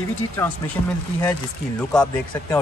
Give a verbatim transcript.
Pvt transmission मिलती है जिसकी लुक आप देख सकते हैं।